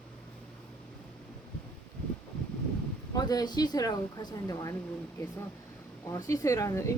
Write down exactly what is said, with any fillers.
어제 씻으라고 하셨는데 많은 분께서 어, 씻으라는